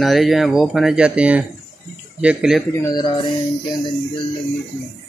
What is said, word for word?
किनारे जो हैं वो फनस जाते हैं। ये क्लिप जो नज़र आ रहे हैं इनके अंदर नीडल लगी होती है।